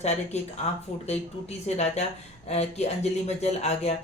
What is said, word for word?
बेचारे की एक आंख फूट गई, टूटी से राजा की अंजलि में जल आ गया।